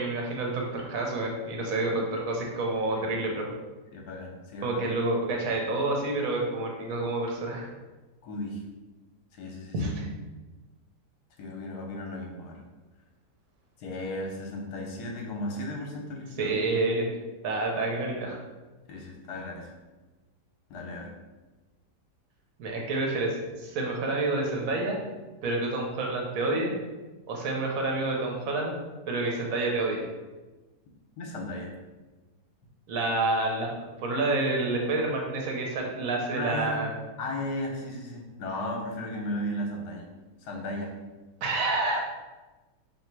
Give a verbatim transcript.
me imagino al doctor Haswell y no sé, doctor Cosas es como terrible, pero Sí, es como que verdad. el loco cacha de todo así, pero es como el pico como persona. Cudi. Sí, sí, sí, sí. Sí, opino, opino lo mismo ahora. Sí, el sesenta y siete coma siete por ciento Sí, eligió Cudi. está, está claro. Sí, sí, está clarísimo. Dale, dale. Mira, ¿qué prefieres? ¿Ser mejor amigo de Zendaya, pero que Tom Holland te odie? ¿O ser mejor amigo de Tom Holland, pero que Zendaya te odie? De Zendaya. La, la polola del Spider-Man, esa que sa- la hace Ah, ya. la... Ah, ya, ya, sí, sí, sí. No, prefiero que me odie la Zendaya. Zendaya.